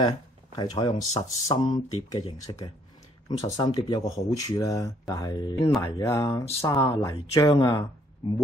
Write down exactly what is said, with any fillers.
咧係採用實心碟嘅形式嘅。咁實心碟有個好處咧，就係泥啊、沙泥漿啊。